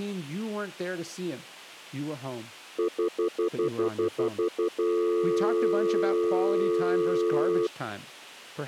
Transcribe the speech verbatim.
You weren't there to see him. You were home, but you were on your phone. We talked a bunch about quality time versus garbage time.